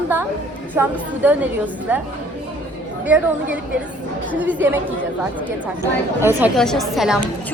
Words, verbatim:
Şu anda Sude öneriyor size. Bir ara onu gelip yeriz. Şimdi biz yemek yiyeceğiz artık, yeter. Evet arkadaşlar selam.